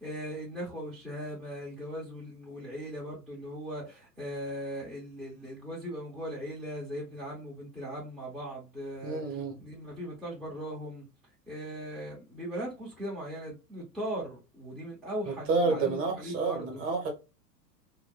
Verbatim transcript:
آه، النخوة والشهامة، الجواز وال- والعيلة برضو اللي هو آه، ال- ال- الجواز يبقى من جوه العيلة زي ابن العم وبنت العم مع بعض، آه، مم. دي ما فيش بيطلعش براهم. آه، بيبقى لها طقوس كده معينة. الطار ودي من أوحش الطار ده العادات من أوحش، والتقاليد اه من برضو. أوحش.